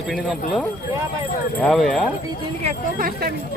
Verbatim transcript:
పిండి దుంపలు యాభైయా?